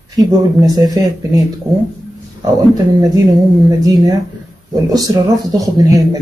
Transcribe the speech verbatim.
في بعد مسافات بيناتكم، او انت من مدينة وهم من مدينة، والاسرة رافضة تاخد من هاي المدينة.